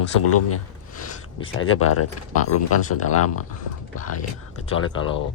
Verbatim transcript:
sebelumnya. Bisa aja baret, maklum kan sudah lama, bahaya. Kecuali kalau